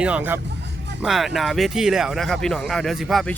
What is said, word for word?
พี่น้องครับมาหน้าเวทีแล้วนะครับพี่น้องเอาเดี๋ยวสิพาไป